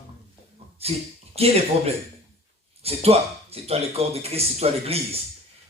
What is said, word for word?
C'est qui est le problème? C'est toi. C'est toi le corps de Christ, c'est toi l'église.